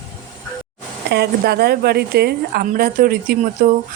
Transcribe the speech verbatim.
এক দাদার বাড়িতে আমরা তো রীতিমতো